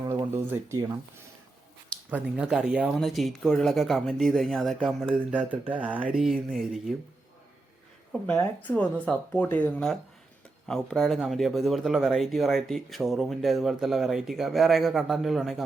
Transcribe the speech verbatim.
നമ്മൾ കൊണ്ടുവന്ന് സെറ്റ് ചെയ്യണം. അപ്പം നിങ്ങൾക്ക് അറിയാവുന്ന ചീറ്റ് കോഡുകളൊക്കെ കമൻറ്റ് ചെയ്ത് കഴിഞ്ഞാൽ അതൊക്കെ നമ്മൾ ഇതിൻ്റെ അകത്തോട്ട് ആഡ് ചെയ്യുന്നതായിരിക്കും. അപ്പോൾ മാക്സിമം ഒന്ന് സപ്പോർട്ട് ചെയ്ത് നിങ്ങളെ അഭിപ്രായം കമൻറ്റ് ചെയ്യുക. അപ്പോൾ ഇതുപോലത്തുള്ള വെറൈറ്റി വെറൈറ്റി ഷോറൂമിൻ്റെ അതുപോലത്തുള്ള വെറൈറ്റി വേറെയൊക്കെ കണ്ടൻറ്റുകളുണ്ടെങ്കിൽ